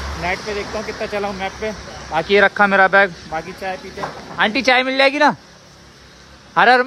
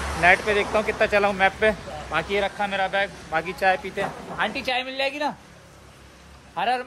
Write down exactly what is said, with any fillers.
Net पे देखता हूँ कितना चला हूँ मैप पे। बाकी ये रखा मेरा बैग, बाकी चाय पीते हैं। आंटी चाय मिल जाएगी ना? हर हर